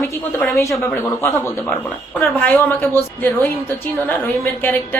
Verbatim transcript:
আমি কি করতে পারি, আমি এইসব ব্যাপারে কোনো কথা বলতে পারবো না। ওনার ভাইও আমাকে বলছে যে রহিম তো চিনো না, রহিমের ক্যারেক্টার